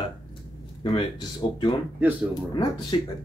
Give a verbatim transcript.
You want me to just do them? Just do them. I'm not the shake.